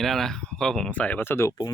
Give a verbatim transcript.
นั่นนะเพราะผมใส่วัสดุปรุง